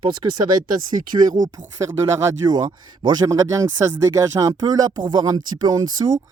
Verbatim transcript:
pense que ça va être assez Q R O pour faire de la radio. Hein. Bon, j'aimerais bien que ça se dégage un peu là pour voir un petit peu en dessous.